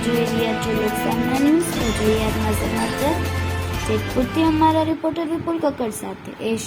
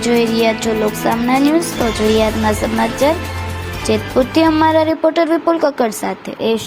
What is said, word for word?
જોઈ રહ્યા છો લોકસામના ન્યૂઝ. તો જોઈએ આજના સમાચાર. જેતપુરથી અમારા રિપોર્ટર વિપુલ કક્કડ સાથે.